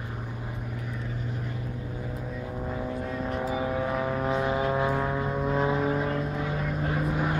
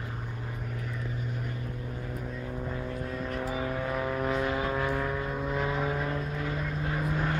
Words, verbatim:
(no speech)